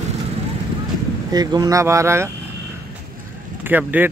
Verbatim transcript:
ये गुमना बारह की अपडेट